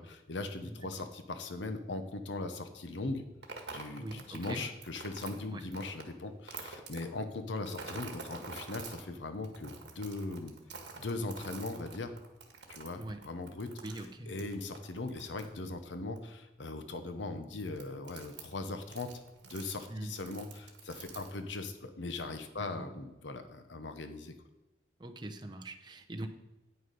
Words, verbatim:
Et là, je te dis trois sorties par semaine en comptant la sortie longue du, oui, du dimanche, okay. que je fais le samedi ou le dimanche, ça dépend. Mais en comptant la sortie longue, donc au final, ça fait vraiment que deux, deux entraînements, on va dire, tu vois, ouais. vraiment brut, oui, okay. et une sortie longue. Et c'est vrai que deux entraînements, euh, autour de moi, on me dit euh, ouais, trois heures trente, deux sorties mmh. seulement, ça fait un peu juste, quoi. Mais j'arrive pas à, voilà, à m'organiser, quoi. Ok, ça marche. Et donc,